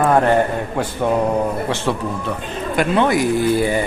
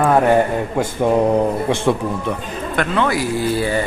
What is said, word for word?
questo, questo punto. Per noi è